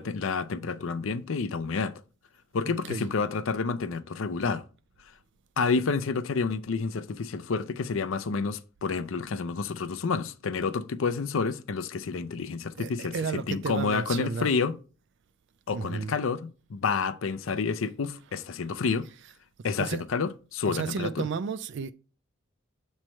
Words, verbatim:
te- la temperatura ambiente y la humedad. ¿Por qué? Porque Ok. siempre va a tratar de mantenerlo regulado. A diferencia de lo que haría una inteligencia artificial fuerte, que sería más o menos, por ejemplo, lo que hacemos nosotros los humanos, tener otro tipo de sensores en los que si la inteligencia E- e- artificial se Era lo siente que te iba a incómoda con el mencionar. frío o con el Ujú. calor, va a pensar y decir, uff, está haciendo frío, O, está o sea, haciendo calor, o sube la sea, si lo temperatura. tomamos, eh,